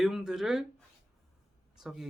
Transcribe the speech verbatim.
내용들을 저기